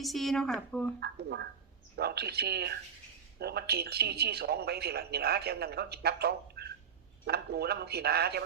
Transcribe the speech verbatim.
ซีเนาะค่ะปูสองซีซีแล้วมันจีนซีซีสองไปทีละนี่นะเจ้านั่นเขานับสองน้ำปูแล้วมันทีนะเจ้า